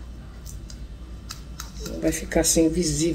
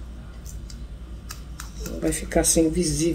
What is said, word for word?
Vai ficar assim visível.